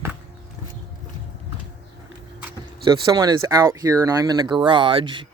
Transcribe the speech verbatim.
So if someone is out here and I'm in the garage